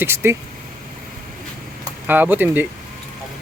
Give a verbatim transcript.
sixty? Haabot hindi?